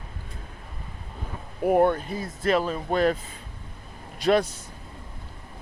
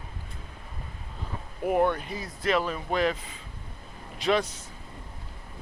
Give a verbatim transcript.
or he's dealing with just